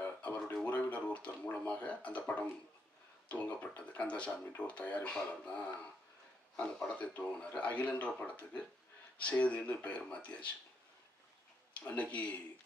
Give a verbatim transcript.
அவருடைய உறவினர் ஒருத்தர் மூலமாக அந்த படம் துவங்கப்பட்டது. கந்தசாமின்ற ஒரு தயாரிப்பாளர் தான் அந்த படத்தை துவங்கினார். அகிலன்ற படத்துக்கு சேதுன்னு பெயர் மாற்றியாச்சு. அன்னைக்கு